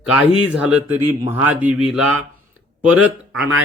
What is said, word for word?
काही झालं तरी महादेवीला परत आणाय